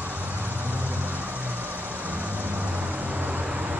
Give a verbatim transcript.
(no speech)